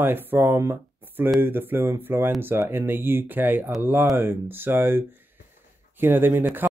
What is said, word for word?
from flu, the flu influenza in the U K alone. So, you know, I mean, a couple